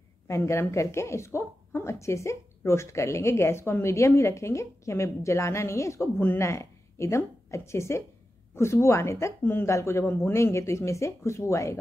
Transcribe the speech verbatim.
Pan गरम करके इसको हम अच्छे से रोस्ट कर लेंगे। गैस को हम मीडियम ही रखेंगे कि हमें जलाना नहीं है, इसको भुनना है एकदम अच्छे से खुशबू आने तक। मूंग दाल को जब हम भुनेंगे तो इसमें से खुशबू आएगा।